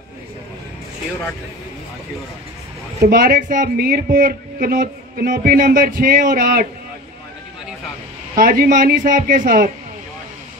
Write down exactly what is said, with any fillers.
मुबारक साहब मीरपुर कनो, canopy number छः और आठ हाजी मानी साहब के साथ।